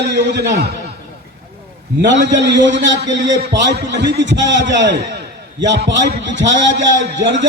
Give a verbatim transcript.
योजना नल जल योजना के लिए पाइप नहीं बिछाया जाए या पाइप बिछाया जाए जर्जर